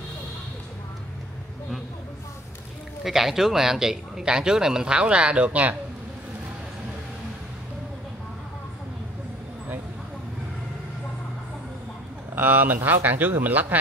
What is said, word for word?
Cái cản trước này anh chị, cái cản trước này mình tháo ra được nha. À, mình tháo cản trước thì mình lắc ha.